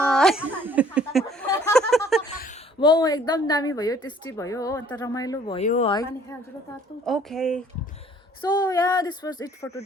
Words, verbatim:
मोमो एकदम दामी भयो, टेस्टी भयो, अन्त रमाइलो भयो है। Okay, so yeah this was it for today.